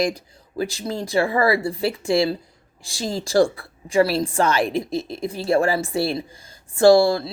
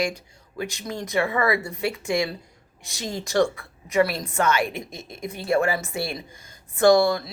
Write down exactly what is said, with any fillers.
which means to her, the victim, she took Jermaine's side, if you get what I'm saying. So